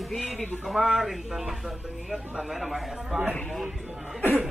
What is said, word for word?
Bibi, bigo kemarin, tentang ingat, tentang nama S P A.